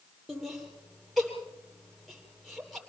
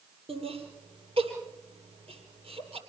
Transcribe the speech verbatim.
(no speech)